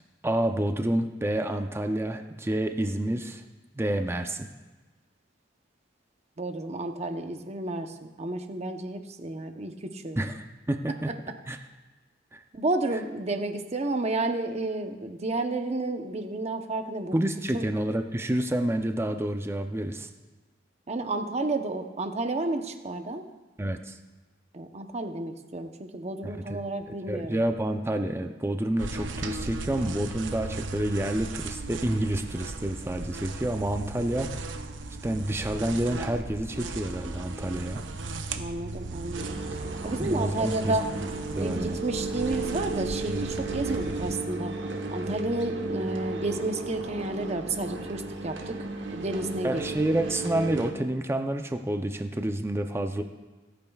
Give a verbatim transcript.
A. Bodrum, B. Antalya, C. İzmir, D. Mersin. Bodrum, Antalya, İzmir, Mersin. Ama şimdi bence hepsi yani ilk üçü. Bodrum demek istiyorum ama yani e, diğerlerinin birbirinden farkı ne? Bu, Turist bu çeken çok olarak düşürürsen bence daha doğru cevap verirsin. yani Antalya'da o- Antalya var mıydı şıklarda? Evet. E, Antalya demek istiyorum çünkü Bodrum'u Evet, tam evet. olarak Ce- bilmiyorum. Cevap Antalya. Evet, Bodrum'da çok turist çekiyor ama Bodrum daha çok böyle yerli turist İngiliz turistleri sadece çekiyor ama Antalya cidden dışarıdan gelen herkesi çekiyor herhalde Antalya'ya. Anladım, anladım. Ya bizim de Yoğun turist Antalya'da kitlesi e, var yani. gitmişliğimiz var da şehri çok gezmedik aslında. Antalya'nın e, gezilmesi gereken yerleri de var. Biz sadece turistik yaptık. Denizine Ya geçtik. şehir açısından değil, otel imkanları çok olduğu için turizmde fazla